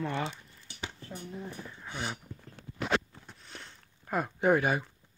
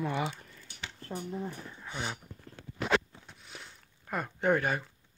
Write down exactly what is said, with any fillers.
หมอชมนะครับอ้าว there we go